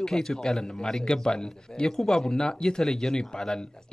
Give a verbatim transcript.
ከኢትዮጵያ ልንማር ይገባል። የኩባ ቡና የተለየ ነው ይባላል።